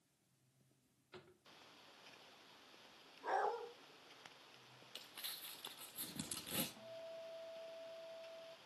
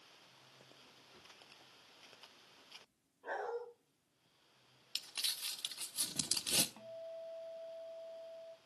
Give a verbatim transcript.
(no speech)